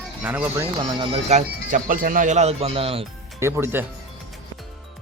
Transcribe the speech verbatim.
ನನಗೊಬ್ಬನಿಗೆ ಬಂದಂಗೆ ಅಂದ್ರೆ ಕಾ ಚಪ್ಪಲ್ ಸಣ್ಣ ಆಗಿಲ್ಲ ಅದಕ್ಕೆ ಬಂದ ನನಗೆ ಏ ಪುಡಿತೆ